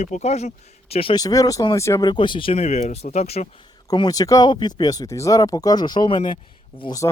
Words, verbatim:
покажу, чи щось виросло на цій абрикосі, чи не виросло. Так що, кому цікаво, підписуйтесь. Зараз покажу, що в мене в